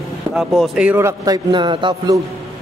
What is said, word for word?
Tapos Aerorack type na top load.